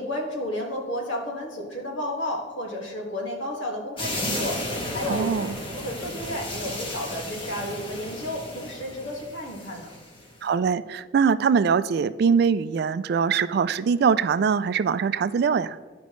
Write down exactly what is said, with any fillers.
关注联合国教科文组织的报告，或者是国内高校的公开讲座，还有或者说现在也有不少的知识啊阅读的研究，平时值得去看一看呢。好嘞，那他们了解濒危语言主要是靠实地调查呢，还是网上查资料呀？